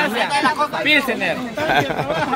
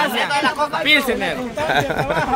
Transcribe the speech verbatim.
Pilsener.